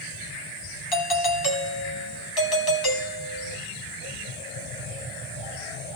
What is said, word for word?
(no speech)